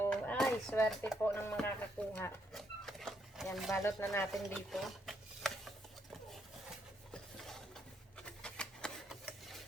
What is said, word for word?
Ay, swerte po ng makakakuha. Ayan, balot na natin dito.